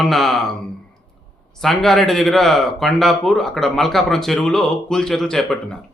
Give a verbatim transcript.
మొన్న సంగారెడ్డి దగ్గర కొండాపూర్ అక్కడ మల్కాపురం చెరువులో కూల్చేతులు చేపట్టినారు.